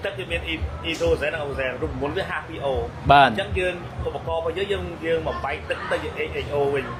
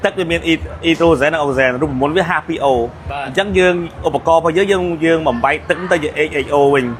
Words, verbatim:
តែគឺមាន hydrogen និង oxygen រួមមន្តវា H two O អញ្ចឹងយើងឧបករណ៍របស់យើងយើងយើងបំបែកទឹកទៅជា H H O វិញ